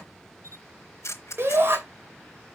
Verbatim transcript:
(no speech)